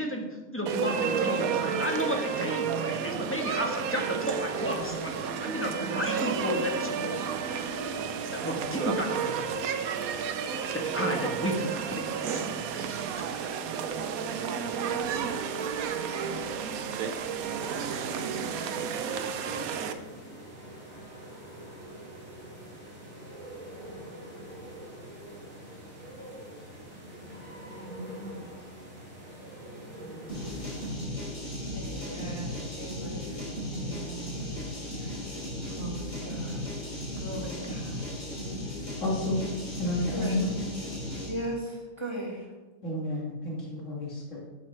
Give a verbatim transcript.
이렇게 안 넘어 대인 앞서 잡는 통화 클럽스 아니라 많이 좀 내지 누가 아이들 위트 Also, can I question? Yes, go ahead. Amen. Thank you, Holy Spirit.